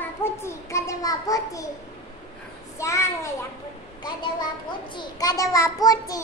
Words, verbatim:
Пути, кадова пути. Сянгая, кадова пути, кадова пути.